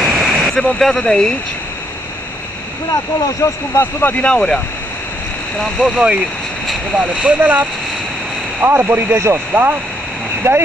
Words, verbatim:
Se montează de aici până acolo jos, cum v-am spus din Aurea. Când am fost noi, până la arborii de jos, da? De aici